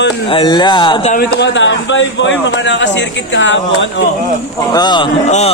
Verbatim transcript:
Ala. Ang dami tumatambay, boy. Mga nakasirkit kahapon. Oh. Oh. Oh.